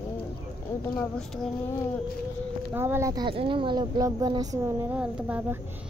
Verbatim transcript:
एकदम अवस्था गर्ने बाबालाई थाहा छैन मैले ब्लग बनाउँछु भनेर। अहिले त बाबा